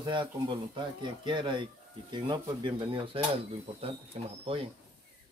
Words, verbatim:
sea con voluntad, quien quiera y, y quien no, pues bienvenido sea. Lo importante es que nos apoyen.